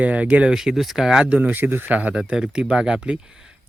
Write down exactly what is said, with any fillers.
गेल्या वर्षी दुष्काळ आज दोन वर्षी दुष्काळ होता, तर ती बाग आपली